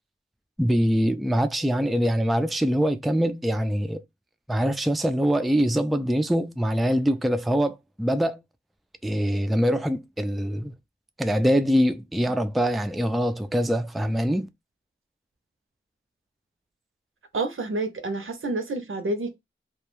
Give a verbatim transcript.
بي ما عادش يعني يعني ما عرفش اللي هو يكمل يعني، ما عرفش مثلا اللي هو ايه يظبط دنيته مع العيال دي وكده. فهو بدأ إيه لما يروح ال... الاعدادي يعرف بقى يعني ايه غلط وكذا، فاهماني؟ اه فهماك. انا حاسه الناس اللي في اعدادي